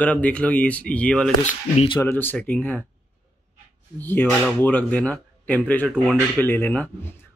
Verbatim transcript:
अगर आप देख लो ये ये वाला जो बीच वाला जो सेटिंग है ये वाला वो रख देना, टेम्परेचर टू हंड्रेड पे ले लेना